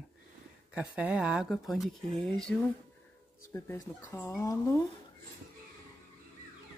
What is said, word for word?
Café, água, pão de queijo, os bebês no colo.